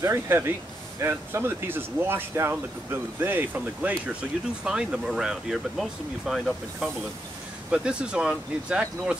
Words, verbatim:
very heavy, and some of the pieces wash down the, the bay from the glacier, so you do find them around here, but most of them you find up in Cumberland. But this is on the exact north